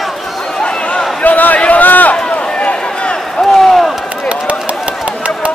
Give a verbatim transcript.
일어나 일어나.